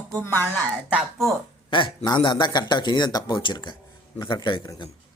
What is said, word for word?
உப்பு மலை தப்பு. ஏ நான் தான் தான் கரெக்டாக வச்சு, நீ தான் தப்பாக வச்சுருக்கேன். நான் கரெக்டாக வைக்கிறேங்க.